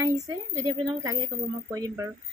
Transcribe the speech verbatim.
আহিছে যদি আপোনালোকক লাগে ক'ব মই কৈ দিম বাৰু